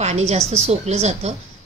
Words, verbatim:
पाणी जास्त सोकलं जातं